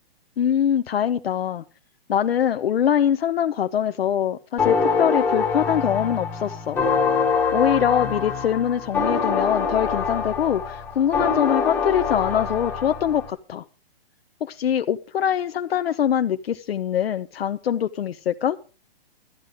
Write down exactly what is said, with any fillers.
음, 다행이다. 나는 온라인 상담 과정에서 사실 특별히 불편한 경험은 없었어. 오히려 미리 질문을 정리해두면 덜 긴장되고 궁금한 점을 빠뜨리지 않아서 좋았던 것 같아. 혹시 오프라인 상담에서만 느낄 수 있는 장점도 좀 있을까?